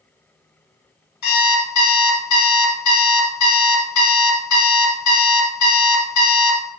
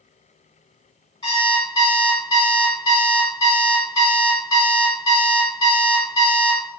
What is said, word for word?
(no speech)